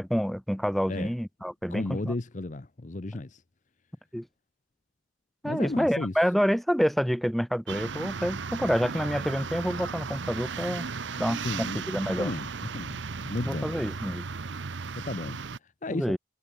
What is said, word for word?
É com, é com um casalzinho, é, foi bem com Modest, lá, os originais. É isso. Mas é isso, mas eu adorei saber essa dica do Mercado Play. Eu vou até procurar, já que na minha T V não tem, eu vou botar no computador pra dar uma conferida melhor. Muito vou bom. fazer isso mesmo. Tá bom. É isso.